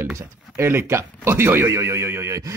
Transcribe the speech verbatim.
Elikkä, oi oi oi oi oi oi oi.